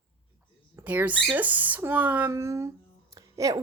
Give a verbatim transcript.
There's this one. It